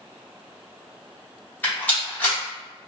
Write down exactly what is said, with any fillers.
(no speech)